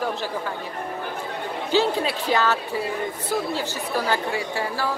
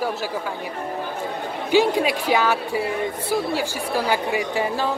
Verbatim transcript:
Dobrze, kochanie. Piękne kwiaty, cudnie wszystko nakryte. No.